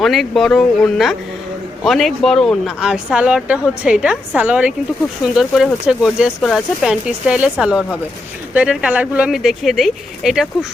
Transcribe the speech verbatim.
অনেক বড় ওড়না, অনেক বড় ওড়না। আর সালোয়ারটা হচ্ছে এটা, সালোয়ারে কিন্তু খুব সুন্দর করে হচ্ছে গর্জিয়াস করা আছে, প্যান্টি স্টাইলে সালোয়ার হবে। তো এটার কালারগুলো আমি দেখিয়ে দিই। এটা খুব